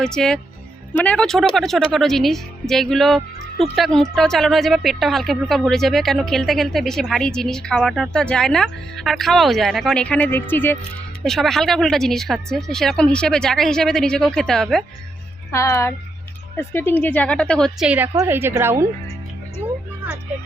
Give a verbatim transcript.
হয়েছে, মানে এরকম ছোটোখাটো ছোটোখাটো জিনিস যেগুলো টুকটাক মুখটাও চালানো হয়ে যাবে, পেটটাও হালকা ফুলকা ভরে যাবে। কেন খেলতে খেলতে বেশি ভারী জিনিস খাওয়াটা তো যায় না, আর খাওয়াও যায় না, কারণ এখানে দেখছি যে সবাই হালকা ফুলকা জিনিস খাচ্ছে, সেরকম হিসেবে জায়গা হিসেবে তো নিজেকেও খেতে হবে। আর স্কেটিং যে জায়গাটাতে হচ্ছে, এই দেখো এই যে গ্রাউন্ড,